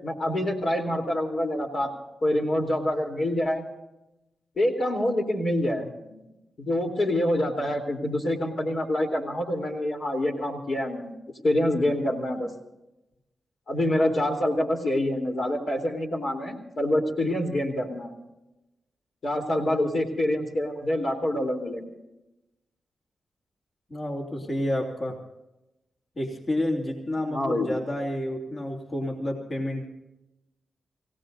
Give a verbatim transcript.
मैं अभी से ट्राई मारता रहूंगा लगातार, कोई रिमोट जॉब अगर मिल जाए, पे कम हो लेकिन मिल जाए, क्योंकि वो फिर ये हो जाता है कि दूसरी कंपनी में अप्लाई करना हो तो मैंने यहाँ ये काम किया है, एक्सपीरियंस गेन करना है बस। अभी मेरा चार साल का बस यही है, मैं ज्यादा पैसे नहीं कमाने हैं, पर वो एक्सपीरियंस गेन करना है। चार साल बाद उसी एक्सपीरियंस के लिए मुझे लाखों डॉलर मिलेंगे। हाँ वो तो सही है, आपका एक्सपीरियंस जितना मतलब ज्यादा है उतना उसको मतलब पेमेंट